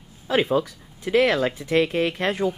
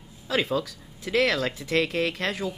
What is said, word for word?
Howdy folks, today I'd like to take a casual